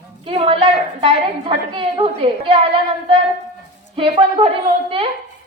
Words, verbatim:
की मला डायरेक्ट झटके येत होते. झटके आल्यानंतर हे पण घरी नव्हते